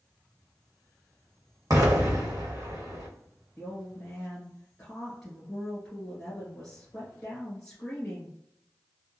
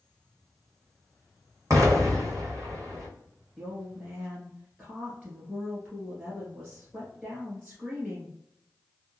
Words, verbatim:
The old man, caught in the whirlpool of Evan, was swept down, screaming.